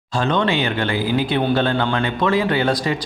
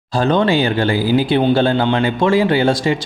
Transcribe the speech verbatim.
hello நேயர்களே, இன்னைக்கு உங்களை நம்ம நெப்போலியன் ரியல் எஸ்டேட்